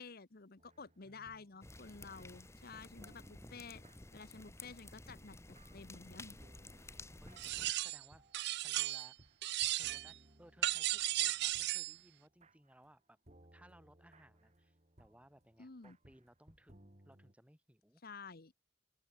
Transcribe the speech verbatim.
อะเธอมันก็อดไม่ได้เนาะคนเราใช่ฉันก็แบบบุฟเฟ่เวลาฉันบุฟเฟ่ฉันก็จัดหนักจัดเต็มเหมือนกันเฮ้ยแสดงว่าฉันรู้แล้วเธอลดได้เออเธอใช้ถูกสูตรนะฉันเคยได้ยินว่าจริงๆแล้วอะแบบถ้าเราลดอาหารนะแต่ว่าแบบยังไงโปรตีนเราต้องถึงเราถึงจะไม่หิวใช่